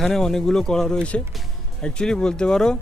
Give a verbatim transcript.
এখানে অনেকগুলো কলা রয়েছে, অ্যাকচুয়ালি বলতে পারো